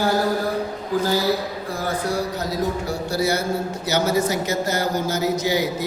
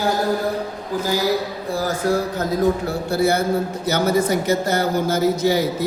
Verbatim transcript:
हलवलं पुन्हा असं खाली लोटलं तर यानंतर यामध्ये संख्या तयार होणारी जी आहे ती